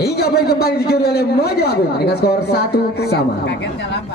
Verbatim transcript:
Hingga poin kembali di Jurwele Mojoagung dengan skor satu sama.